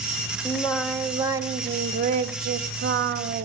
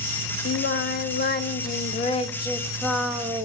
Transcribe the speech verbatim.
My one's in bridges falling.